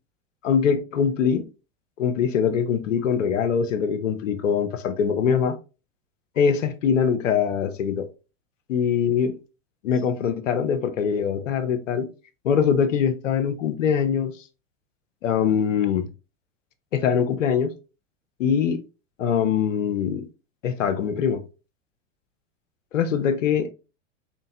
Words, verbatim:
Aunque cumplí, cumplí, siento que cumplí con regalos, siento que cumplí con pasar tiempo con mi mamá, esa espina nunca se quitó. Y me confrontaron de por qué había llegado tarde y tal. Bueno, resulta que yo estaba en un cumpleaños, am, estaba en un cumpleaños y am, estaba con mi primo. Resulta que